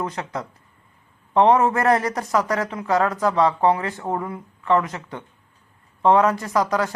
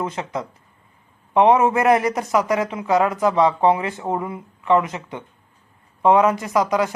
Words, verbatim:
येऊ शकतात. पवार उभे राहिले तर साताऱ्यातून कराडचा भाग काँग्रेस ओढून काढू शकतं. पवारांचे सातारा